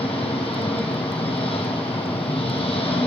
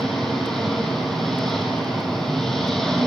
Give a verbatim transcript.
(no speech)